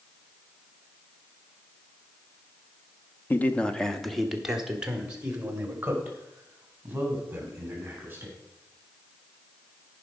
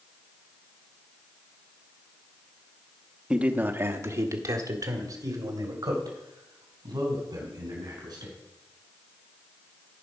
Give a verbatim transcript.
He did not add that he detested turnips even when they were cooked, loathed them in their natural state.